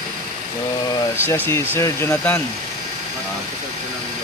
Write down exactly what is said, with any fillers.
So, siya si Sir Jonathan. Uh,